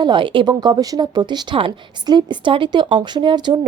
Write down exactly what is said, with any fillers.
বিশ্ববিদ্যালয় এবং গবেষণা প্রতিষ্ঠান স্লিপ স্টাডিতে অংশ নেওয়ার জন্য